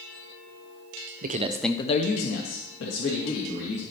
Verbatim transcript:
The cadets think that they're using us, but it's really we who are using them.